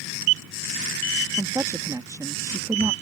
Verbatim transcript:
On such a connection, he could not